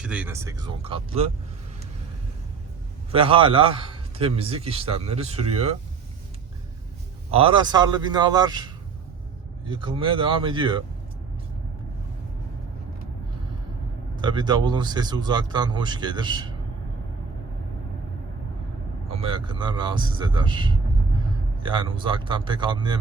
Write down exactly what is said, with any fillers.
iki de yine sekiz on katlı. Ve hala temizlik işlemleri sürüyor. Ağır hasarlı binalar yıkılmaya devam ediyor. Tabii davulun sesi uzaktan hoş gelir. Ama yakından rahatsız eder. Yani uzaktan pek anlayamıyorum.